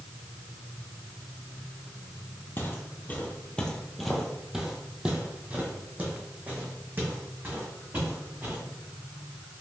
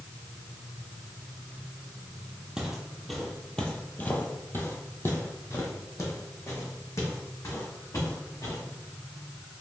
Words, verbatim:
(no speech)